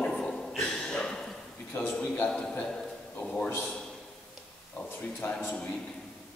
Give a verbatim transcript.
wonderful because we got to pet a horse about three times a week.